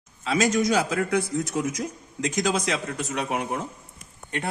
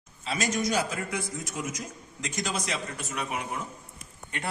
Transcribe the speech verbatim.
आमे जो जो ऑपरेटर्स यूज करूछु देखि दबा से ऑपरेटर्स गुडा कोन कोन